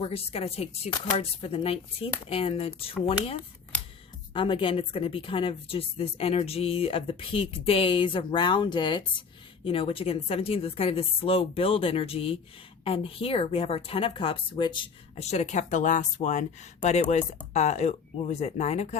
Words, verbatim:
We're just going to take two cards for the nineteenth and the twentieth. Um, again, it's going to be kind of just this energy of the peak days around it, you know, which again, the seventeenth is kind of this slow build energy. And here we have our Ten of Cups, which I should have kept the last one, but it was, uh, it, what was it, Nine of Cups?